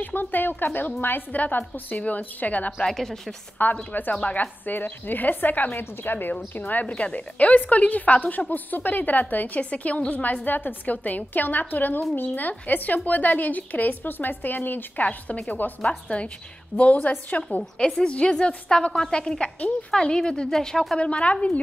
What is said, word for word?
A gente mantém o cabelo mais hidratado possível antes de chegar na praia, que a gente sabe que vai ser uma bagaceira de ressecamento de cabelo, que não é brincadeira. Eu escolhi de fato um shampoo super hidratante. Esse aqui é um dos mais hidratantes que eu tenho, que é o Natura Lumina. Esse shampoo é da linha de crespos, mas tem a linha de cachos também que eu gosto bastante. Vou usar esse shampoo. Esses dias eu estava com a técnica infalível de deixar o cabelo maravilhoso.